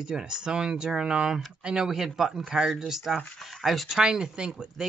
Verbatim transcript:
Doing a sewing journal. I know we had button cards or stuff. I was trying to think what they